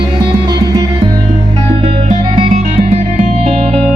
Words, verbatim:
(no speech)